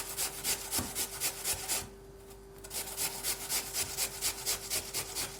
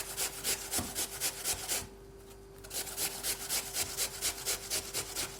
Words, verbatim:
(no speech)